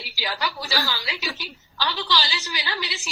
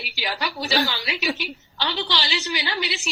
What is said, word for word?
किया था पूजा मांगे, क्योंकि अब कॉलेज में ना मेरे